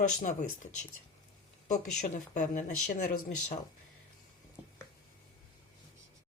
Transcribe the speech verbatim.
борошна вистачить. Поки що не впевнена, ще не розмішала.